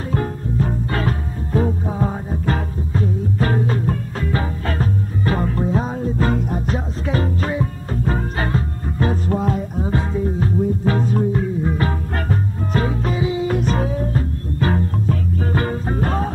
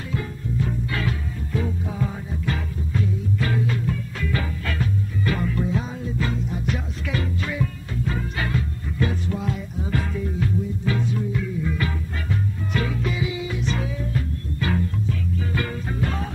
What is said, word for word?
(no speech)